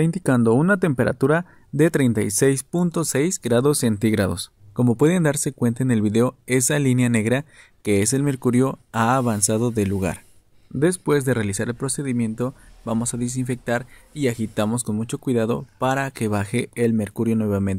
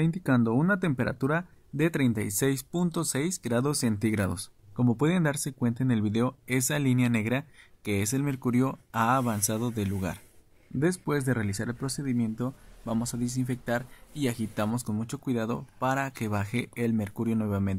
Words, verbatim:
indicando una temperatura de treinta y seis punto seis grados centígrados. Como pueden darse cuenta en el video, esa línea negra que es el mercurio ha avanzado del lugar. Después de realizar el procedimiento, vamos a desinfectar y agitamos con mucho cuidado para que baje el mercurio nuevamente.